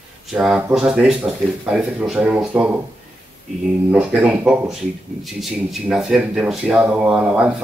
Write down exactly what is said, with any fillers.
O sea, cosas de estas que parece que lo sabemos todo y nos queda un poco, si, si, sin, sin hacer demasiado alabanza